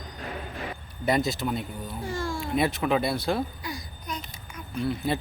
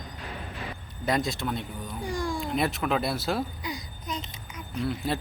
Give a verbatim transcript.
Dance ఇష్టమా నీకు? నేర్చుకుంటావు dance?